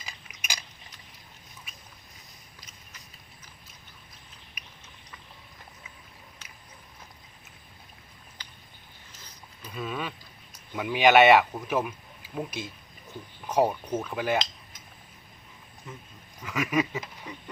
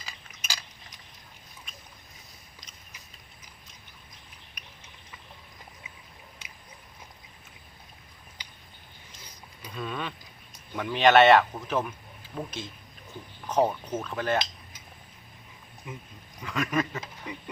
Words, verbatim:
หืมมันมีอะไรอ่ะคุณผู้ชมบุ้งกี่ขอดขูดเข้าไปเลยอ่ะ